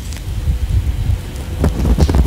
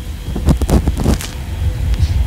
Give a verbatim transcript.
(no speech)